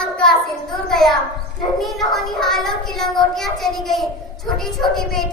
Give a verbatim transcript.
का सिंदूर गया, नन्ही नौनी हालों की लंगोटियां चली गई, छोटी छोटी बेटी